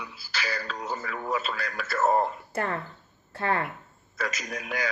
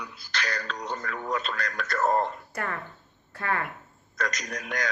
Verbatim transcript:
แทงดูก็ไม่รู้ว่าตัวไหนมันจะออกจ้ะค่ะแต่ที่แน่